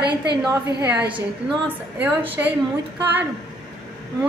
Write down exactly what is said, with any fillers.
quarenta e nove reais, gente. Nossa, eu achei muito caro.